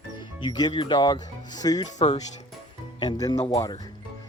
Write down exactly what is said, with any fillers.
You give your dog food first and then the water.